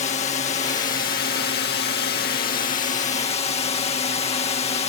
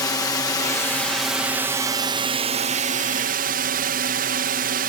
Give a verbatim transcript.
(no speech)